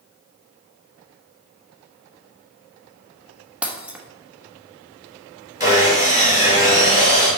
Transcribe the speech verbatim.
(no speech)